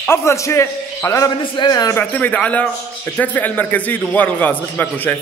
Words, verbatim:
افضل شيء هلا انا بالنسبه لي انا بعتمد على التدفئه المركزيه دوار الغاز مثل ما كنتم شايفين.